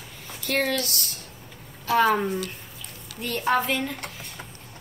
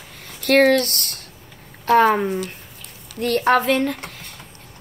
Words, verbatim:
Here's um, the oven.